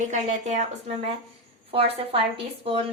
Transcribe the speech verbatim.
कर लेते हैं। उसमें मैं फोर से फाइव टीस्पून